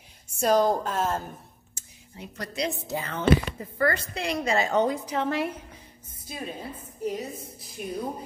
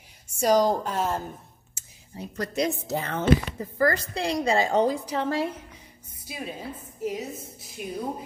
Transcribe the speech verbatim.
So um, let me put this down. The first thing that I always tell my students is to